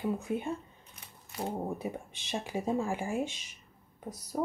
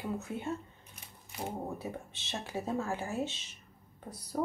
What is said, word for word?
تحكموا فيها وتبقى بالشكل ده مع العيش. بصوا